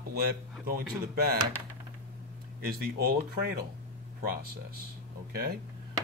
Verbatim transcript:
lip going to the back is the olecranon process, okay?